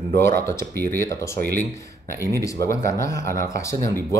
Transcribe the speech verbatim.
kendor atau cepirit atau soiling. Nah, ini disebabkan karena anal fashion yang dibuat